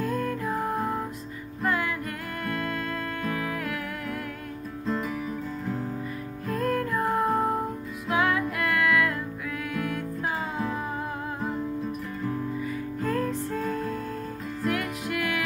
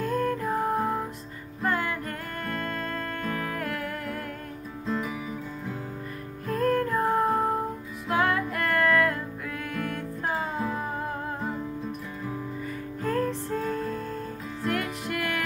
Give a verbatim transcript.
He knows my name. He knows my every thought. He sees each